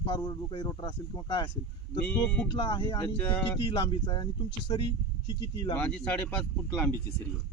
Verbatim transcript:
Forward जो काही rotor असेल किंवा काय असेल तर तो कुठला आहे आणि किती लांबीचा आहे आणि तुमची सरी ही किती लांबी? माझी साडेपाच फूट लांबीची सरी आहे.